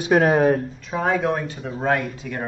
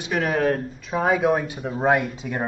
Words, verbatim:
Just going to try going to the right to get our